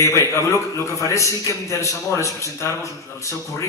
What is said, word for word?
Bé, avui el que faré sí que m'interessa molt és presentar-vos el seu currículum